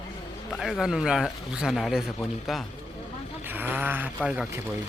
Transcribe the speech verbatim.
빨간 우산 아래서 보니까 다 빨갛게 보이죠.